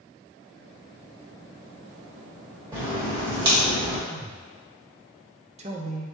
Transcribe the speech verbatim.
Tell me